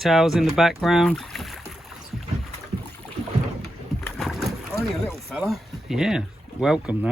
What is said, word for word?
Towels in the background. Only a little fella. Yeah, welcome though.